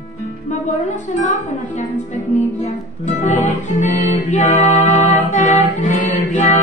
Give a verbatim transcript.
Μα μπορώ να σε μάθω να φτιάχνεις παιχνίδια. Παιχνίδια, παιχνίδια.